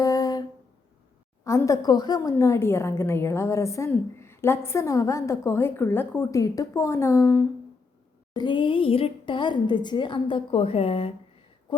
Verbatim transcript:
அந்த குகை முன்னாடி இறங்கின இளவரசன் லக்ஷனாவை அந்த குகைக்குள்ளே கூட்டிகிட்டு போனான். ஒரே இருட்டாக இருந்துச்சு அந்த குகை.